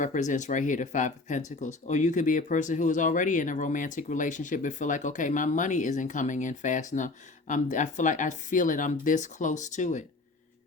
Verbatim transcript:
represents right here the Five of Pentacles. Or you could be a person who is already in a romantic relationship and feel like, okay, my money isn't coming in fast enough. Um, I feel like I feel it. I'm this close to it.